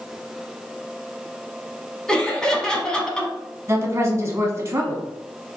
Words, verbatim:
That the present is worth the trouble.